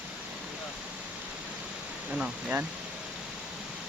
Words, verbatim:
Ano, yan.